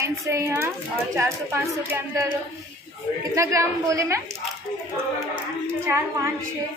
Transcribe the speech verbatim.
से यहाँ और चार सौ पाँच सौ के अंदर कितना ग्राम बोले मैं? चार पाँच छः